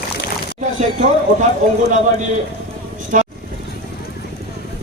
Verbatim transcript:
sector অর্থাৎ অঙ্গনাবাড়ি